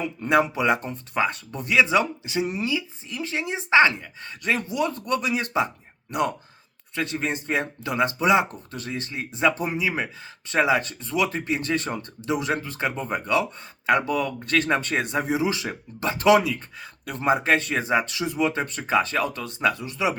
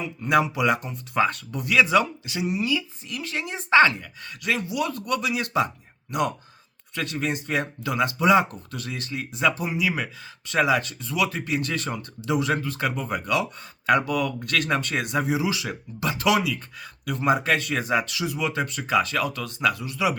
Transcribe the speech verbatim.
nam, Polakom, w twarz, bo wiedzą, że nic im się nie stanie, że im włos z głowy nie spadnie. No, w przeciwieństwie do nas, Polaków, którzy jeśli zapomnimy przelać złoty pięćdziesiąt do urzędu skarbowego, albo gdzieś nam się zawieruszy batonik w markecie za trzy złote przy kasie, oto z nas już zrobią